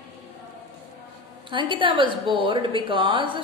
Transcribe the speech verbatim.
Ankita was bored because